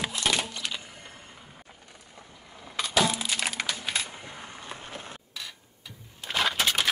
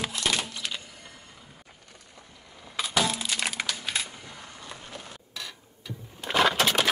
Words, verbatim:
(no speech)